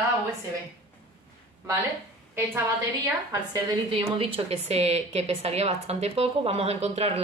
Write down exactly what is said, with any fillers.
U S B, ¿vale? Esta batería, al ser de litio y hemos dicho que, se, que pesaría bastante poco, vamos a encontrarla